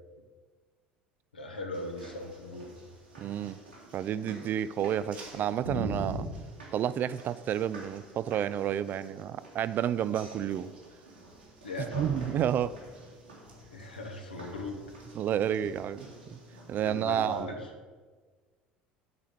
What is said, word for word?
لا حلوة أوي دي صراحة. امم فدي دي, دي قوية فشخ. انا عامة انا طلعت الاكل بتاعتي تقريبا من فترة يعني قريبة، يعني أنا قاعد بنام جنبها كل يوم. يعني اه ألف مبروك. الله يبارك يا حبيبي. يعني ما انا عندكش